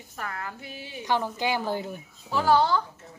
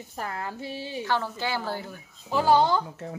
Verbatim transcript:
สิบสามพี่เท่าน้องแก้มเลยเลยโอ้โหน้องแก้ม